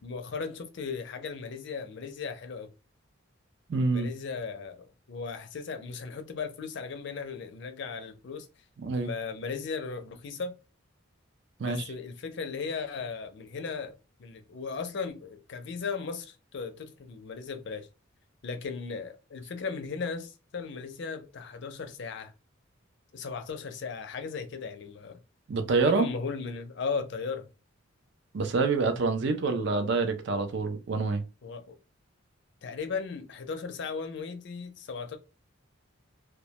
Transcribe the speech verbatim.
مؤخرا شفت حاجه لماليزيا. ماليزيا حلوه قوي. امم. ماليزيا. وحاسسها مش هنحط بقى الفلوس على جنب هنا، نرجع الفلوس. ايوه. ما- ماليزيا رخيصه. بس ماشي. الفكره اللي هي من هنا، من واصلا كفيزا مصر ت- تدخل ماليزيا ببلاش. لكن الفكره من هنا اصلا ماليزيا بتاع حداشر ساعه، سبعتاشر ساعه، حاجه زي كده يعني. ما رقم بالطيارة؟ مهول من اه طياره. بس ده بيبقى ترانزيت ولا دايركت على طول وان واي؟ و- تقريبا حداشر ساعه وان واي، دي سبعتاشر.